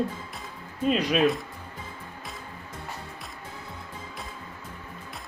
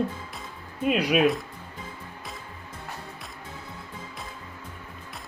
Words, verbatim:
і жир.